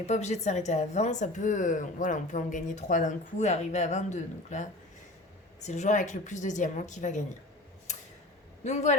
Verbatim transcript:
On n'est pas obligé de s'arrêter à vingt, ça peut, euh, voilà, on peut en gagner trois d'un coup et arriver à vingt-deux. Donc là, c'est le joueur avec le plus de diamants qui va gagner. Donc voilà.